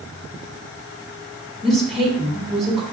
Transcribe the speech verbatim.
Miss Peyton was a